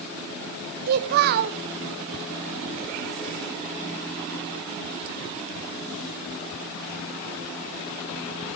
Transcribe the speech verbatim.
Igual.